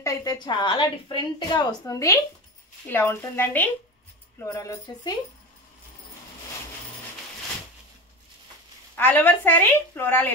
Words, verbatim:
అయితే చాలా డిఫరెంట్ గా వస్తుంది. ఇలా ఉంటుందండి ఫ్లోరల్ వచ్చేసి. All over sorry floral